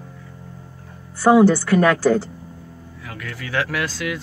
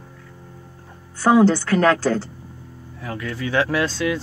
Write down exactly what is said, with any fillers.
Phone disconnected. I'll give you that message